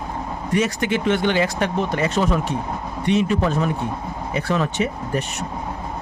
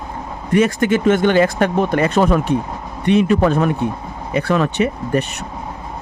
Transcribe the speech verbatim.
Three x থেকে two x গেলে x থাকবো, তাহলে এক্স সমান কি থ্রি ইন্টু পঞ্চাশ মানে কি এক্স সমান হচ্ছে দেড়শো।